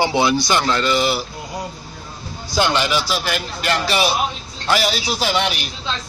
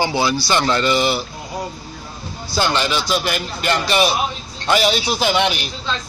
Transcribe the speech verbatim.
我们上来了，上来了这边两个，还有一只在哪里？